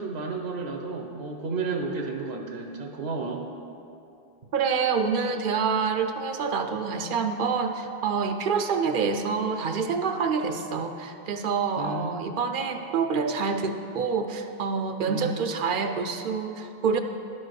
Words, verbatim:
많은 거를 나도 어, 고민해 보게 된 것 같아. 참 고마워. 그래, 오늘 대화를 통해서 나도 다시 한번 어, 이 필요성에 대해서 다시 생각하게 됐어. 그래서 어, 이번에 프로그램 잘 듣고 어, 면접도 잘 볼 수, 보려